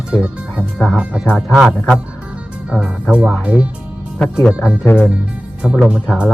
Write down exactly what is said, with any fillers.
เขตแห่งสหประชาชาตินะครับถวายพระเกียรติอัญเชิญพระบรมฉายาลักษณ์